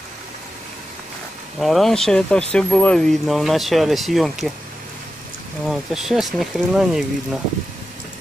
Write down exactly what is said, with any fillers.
А раньше это все было видно в начале съемки. Вот, а сейчас ни хрена не видно.